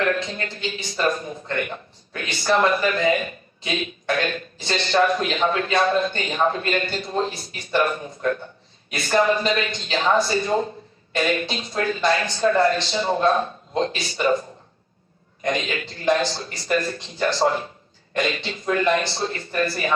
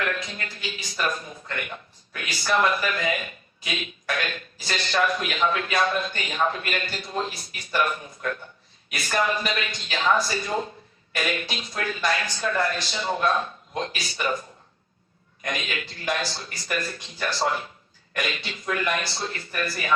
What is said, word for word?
रखेंगे तो ये इस तरफ मूव करेगा। तो इसका मतलब है कि अगर इस चार्ज को यहाँ पे भी आप रखते हैं, यहाँ पे भी रखते हैं, तो वो इस इस तरफ मूव करता। इसका मतलब है कि यहाँ से जो इलेक्ट्रिक फील्ड लाइंस का डायरेक्शन होगा वो इस तरफ होगा, यानी इलेक्ट्रिक लाइंस को इस तरह से खींचा सॉरी इलेक्ट्रिक फील्ड लाइंस को इस तरह से यहाँ